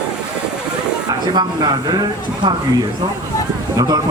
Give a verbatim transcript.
마지막 날을 축하하기 위해서 여덟